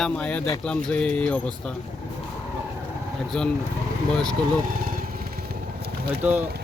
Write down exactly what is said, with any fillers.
আয়া দেখলাম যে এই অবস্থা, একজন বয়স্ক লোক হয়তো